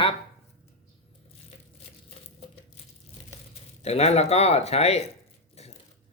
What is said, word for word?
ครับจากนั้นเราก็ใช้